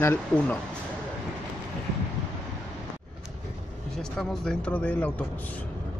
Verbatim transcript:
uno. Ya estamos dentro del autobús.